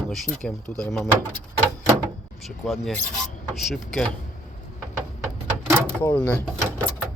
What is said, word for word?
nośnikiem. Tutaj mamy przykładnie szybkę, wolne